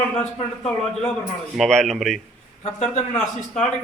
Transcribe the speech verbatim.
ਦਸ ਪਿੰਡ ਧੌਲਾ ਜ਼ਿਲ੍ਹਾ ਬਰਨਾਲਾ ਜੀ। ਮੋਬਾਈਲ ਨੰਬਰ ਜੀ ਅਠੱਤਰ ਤਿੰਨ ਉਨਾਸੀ ਸਤਾਹਠ